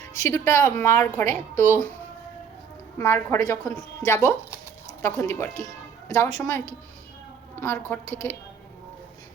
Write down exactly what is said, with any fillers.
সিঁদুরটা মার ঘরে, তো মার ঘরে যখন যাব তখন দিব আর কি, যাওয়ার সময় আর কি মার ঘর থেকে